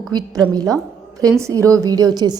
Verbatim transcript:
Cook with Pramila. Friends, ఈరోజు video వచ్చేసి